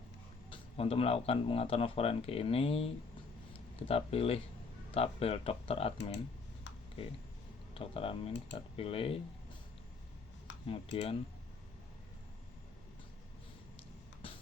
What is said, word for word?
Untuk melakukan pengaturan foreign key ini kita pilih tabel dokter admin. Oke, dokter admin kita pilih, kemudian